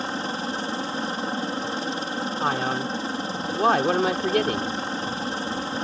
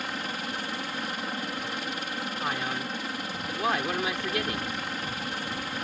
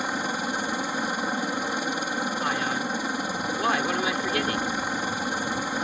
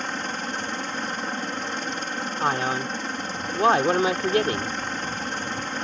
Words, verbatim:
Ion. Why? What am I forgetting?